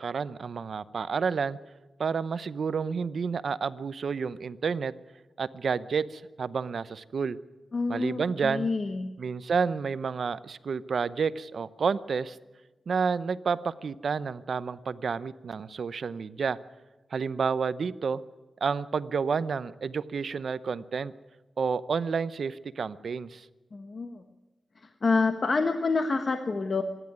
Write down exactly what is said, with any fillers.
karan ang mga paaralan para masigurong hindi naaabuso yung internet at gadgets habang nasa school. Oh, Maliban dyan, okey. minsan may mga school projects o contest na nagpapakita ng tamang paggamit ng social media. Halimbawa dito, ang paggawa ng educational content o online safety campaigns. Oh. Ah, paano po nakakatulong